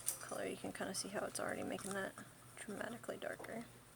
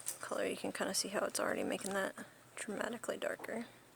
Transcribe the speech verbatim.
color, you can kind of see how it's already making that dramatically darker.